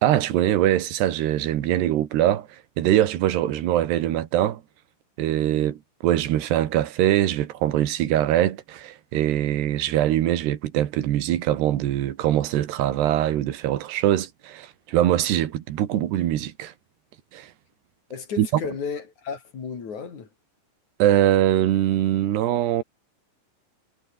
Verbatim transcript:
Ah, tu connais, ouais, c'est ça, j'ai- j'aime bien les groupes là. Et d'ailleurs, tu vois, je, je me réveille le matin et ouais, je me fais un café, je vais prendre une cigarette et je vais allumer, je vais écouter un peu de musique avant de commencer le travail ou de faire autre chose. Tu vois, moi aussi, j'écoute beaucoup, beaucoup de musique. Est-ce que tu connais Half Moon Run? Euh, non,